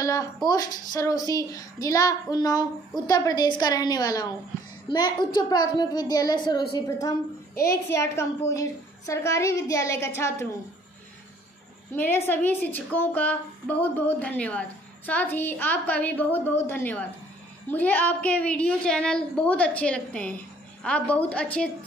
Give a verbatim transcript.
Post सरवसी, जिला उन्नाव, उत्तर प्रदेश का रहने वाला हूँ। मैं उच्च प्राथमिक विद्यालय सरवसी प्रथम एक से आठ कंपोजिट सरकारी विद्यालय का छात्र हूँ। मेरे सभी शिक्षकों का बहुत बहुत धन्यवाद, साथ ही आपका भी बहुत बहुत धन्यवाद। मुझे आपके वीडियो चैनल बहुत अच्छे लगते हैं, आप बहुत अच्छे